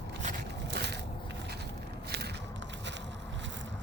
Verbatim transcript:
(no speech)